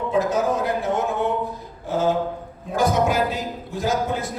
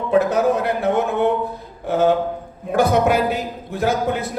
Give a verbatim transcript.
પડકારો અને નવો નવો મોડસ ઓપરેન્ડી ગુજરાત પોલીસના